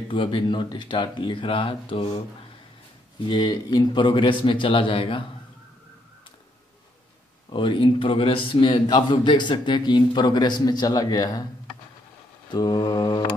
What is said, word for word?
To अभी note start लिख रहा है, तो ये इन प्रोग्रेस में चला जाएगा। और इन प्रोग्रेस में आप लोग देख सकते हैं कि इन प्रोग्रेस में चला गया है। तो